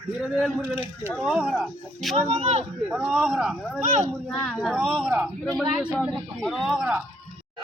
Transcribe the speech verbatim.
வீரவேல் முருகனுக்கு அரோகரா, சக்திவேல் முருகனுக்கு அரோகரா, ஞானவேல் முருகனுக்கு அரோகரா, சுப்பிரமணிய சுவாமிக்கு அரோகரா.